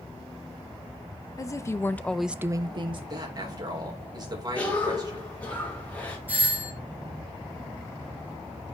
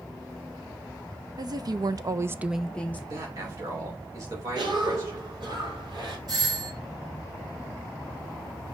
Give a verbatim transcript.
As if you weren't always doing things. That, after all, is the vital question.